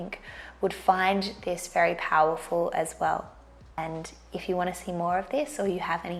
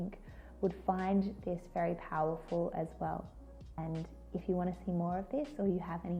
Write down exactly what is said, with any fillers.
would find this very powerful as well. And if you want to see more of this, or you have any